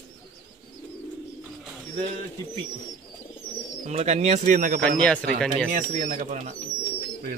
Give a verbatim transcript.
ഇത് ഹിപ്പി, നമ്മള് കന്യാശ്രീ എന്നൊക്കെ കന്യാശ്രീ കന്യാശ്രീ എന്നൊക്കെ പറയുന്ന